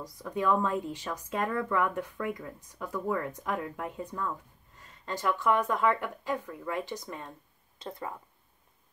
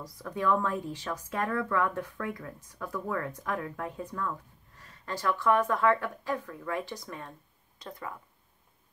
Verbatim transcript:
of the Almighty shall scatter abroad the fragrance of the words uttered by his mouth, and shall cause the heart of every righteous man to throb.